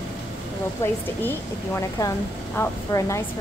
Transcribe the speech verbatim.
A little place to eat if you want to come out for a nice